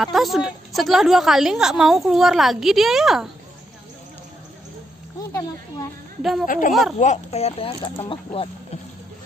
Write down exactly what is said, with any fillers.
Atas setelah dua kali nggak mau keluar lagi dia ya. Ini udah mau keluar. Udah mau keluar. Tambah kuat, kayaknya tambah kuat.